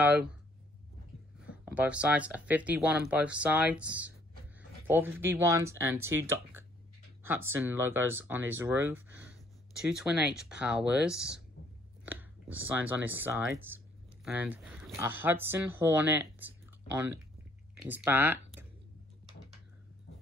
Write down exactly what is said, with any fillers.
on both sides, a fifty-one on both sides, four fifty-ones, and two Doc Hudson logos on his roof, two Twin H Powers signs on his sides, and a Hudson Hornet on his back,